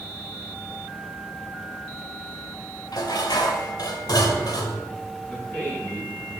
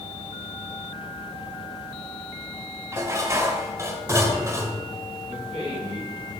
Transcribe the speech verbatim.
The baby